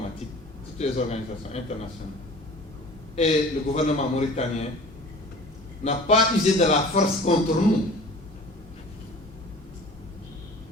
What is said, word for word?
toutes les organisations internationales et le gouvernement mauritanien n'a pas usé de la force contre nous.